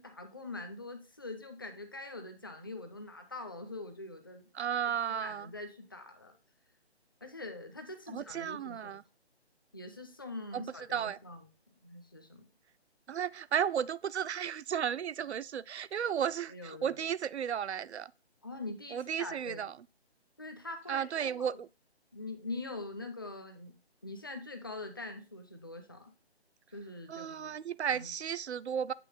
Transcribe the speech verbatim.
打过蛮多次，就感觉该有的奖励我都拿到了，所以我就有的懒得再去打了。而且他这次哦这样啊，也是送我不知道哎，还是什么？哎哎，我都不知道他有奖励这回事，因为我是我第一次遇到来着。哦，你第一次我第一次遇到。对他啊，对我，你你有那个，你现在最高的弹数是多少？就是啊，一百七十多吧。